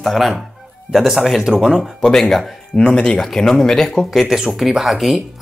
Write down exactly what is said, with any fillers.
Instagram. Ya te sabes el truco, ¿no? Pues venga, no me digas que no me merezco que te suscribas aquí